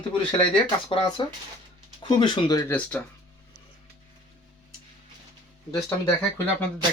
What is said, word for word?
শান্তিপুরি সেলাই দিয়ে কাজ করা আছে, খুবই সুন্দর এই ড্রেসটা। ড্রেসটা আমি দেখাই, খুলে আপনাদের